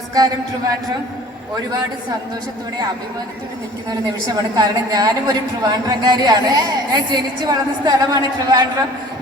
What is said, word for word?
നമസ്കാരം ട്രിവാൻഡ്രം. ഒരുപാട് സന്തോഷത്തോടെ അഭിമാനത്തോടെ നിൽക്കുന്ന ഒരു നിമിഷമാണ്. കാരണം ഞാനും ഒരു ട്രിവാൻഡ്രംകാരിയാണ്. ഞാൻ ജനിച്ചു വളർന്ന സ്ഥലമാണ് ട്രിവാൻഡ്രം.